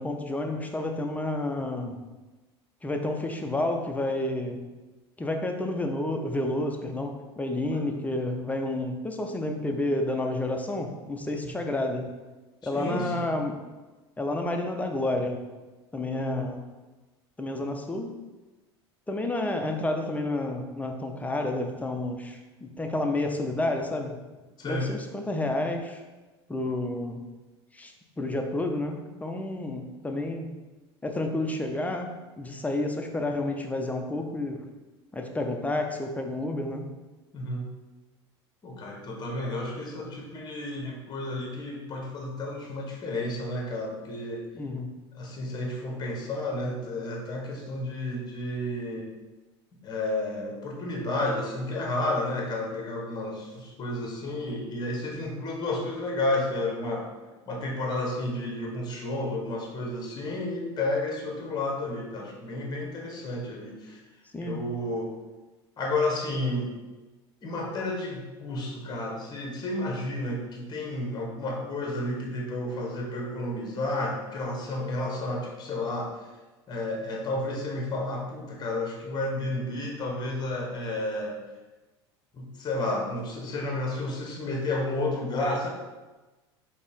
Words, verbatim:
ponto de ônibus estava tendo uma... que vai ter um festival que vai... que vai Caetano Veloso, perdão, vai Lineker, vai um pessoal assim da M P B da nova geração, não sei se te agrada. É lá na, é lá na Marina da Glória, também é, também é Zona Sul. Também não é, a entrada também não é, não é tão cara, deve estar uns... Tem aquela meia solidária, sabe? Sim. Deve ser cinquenta reais pro, pro dia todo, né? Então também é tranquilo de chegar, de sair, é só esperar realmente esvaziar um pouco e aí tu pega um táxi ou pega um Uber, né? Uhum. Pô, cara, então tá vendo? Eu acho que esse é o tipo de, de coisa ali que pode fazer até uma diferença, né, cara? Porque, uhum. assim, se a gente for pensar, né, é até a questão de, de é, oportunidade, assim, que é rara, né, cara? Pegar algumas coisas assim, e aí você vincula duas coisas legais, né? Uma, uma temporada, assim, de, de alguns shows, algumas coisas assim, e pega esse outro lado ali, tá? Acho bem, bem interessante ali. Sim. Eu... Agora, assim, em matéria de custo, cara, você imagina que tem alguma coisa ali que dê para eu fazer para economizar em relação, em relação a, tipo, sei lá, é, é, talvez você me fale, ah, puta, cara, acho que o Airbnb talvez é, é sei lá, não sei, seja melhor se você se meter em algum outro lugar,